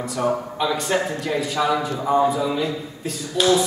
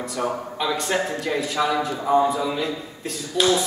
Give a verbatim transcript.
So I've accepted Jay's challenge of arms only. This is also